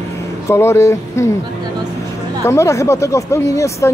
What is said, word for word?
Kolory... Hmm. Kamera chyba tego w pełni nie jest w stanie